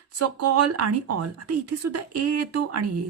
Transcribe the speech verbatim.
So call आणि all. आता इथे सुद्धा ए येतो आणि ए